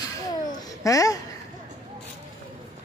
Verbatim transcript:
हैं?